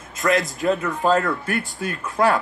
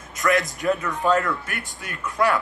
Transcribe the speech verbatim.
Transgender fighter beats the crap